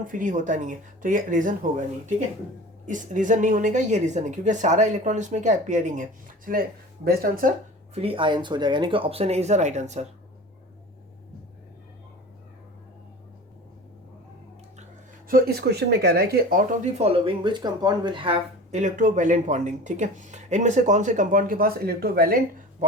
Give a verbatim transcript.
Free होता नहीं है, तो ये रीज़न होगा नहीं, ठीक है। इस रीज़न नहीं होने का ये रीज़न है, क्योंकि सारा इलेक्ट्रॉन इसमें क्या है, पेयरिंग है, इसलिए बेस्ट आंसर फ्री आयंस हो जाएगा, यानी कि option A is the right answer. So so, इस क्वेश्चन में कह रहा है कि out of the following which compound will have electrovalent bonding, ठीक है, इनमें से कौन से कंपाउंड के पास इलेक्ट्रोवैलेंट